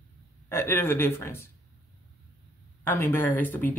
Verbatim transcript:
There's a difference. I'm embarrassed to be